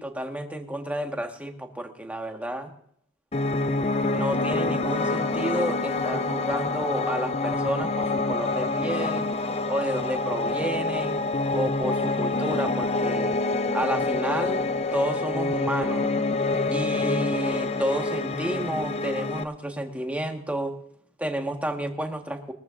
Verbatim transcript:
totalmente en contra del racismo, porque la verdad no tiene ningún sentido estar juzgando a las personas por su color de piel o de dónde provienen o por su cultura, porque a la final todos somos humanos y todos sentimos, tenemos nuestros sentimientos, tenemos también pues nuestras cu-